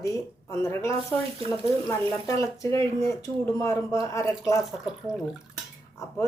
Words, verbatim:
ഈ ഒന്നര ഗ്ലാസ് ഒഴിക്കുന്നത് നല്ല തിളച്ച് കഴിഞ്ഞ് ചൂട് മാറുമ്പോൾ അര ഗ്ലാസ്സൊക്കെ പോവും. അപ്പോൾ